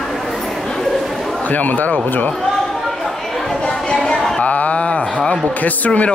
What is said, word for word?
그냥 한번 따라가 보죠. 아, 아, 뭐 게스트룸이라고